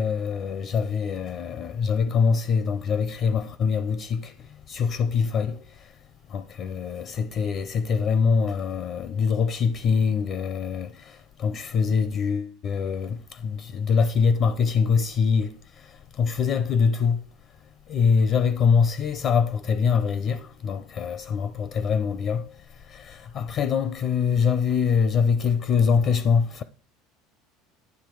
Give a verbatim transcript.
Euh, j'avais euh, j'avais commencé, donc j'avais créé ma première boutique sur Shopify. Donc euh, c'était c'était vraiment euh, du dropshipping. Euh, donc je faisais du, euh, du- de l'affiliate marketing aussi. Donc je faisais un peu de tout. Et j'avais commencé, ça rapportait bien à vrai dire. Donc euh, ça me rapportait vraiment bien. Après donc euh, j'avais j'avais quelques empêchements